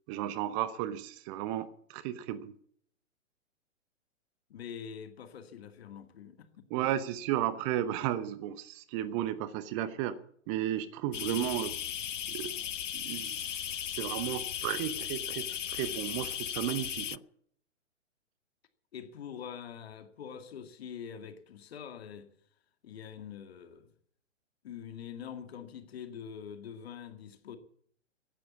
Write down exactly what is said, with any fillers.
J'en j'en raffole, c'est vraiment très très bon. Mais pas facile à faire non plus. Ouais, c'est sûr. Après, bah, bon, ce qui est bon n'est pas facile à faire, mais je trouve vraiment, euh, c'est vraiment très très très très bon. Moi, je trouve ça magnifique, hein. Et pour, euh, pour associer avec tout ça, euh, il y a une, euh, une énorme quantité de, de vin dispo